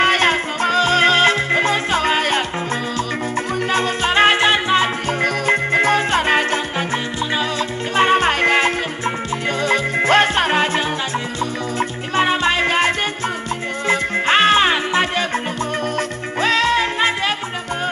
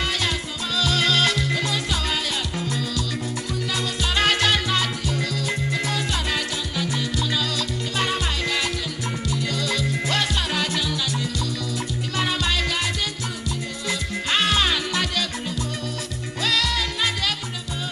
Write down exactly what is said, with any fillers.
(no speech)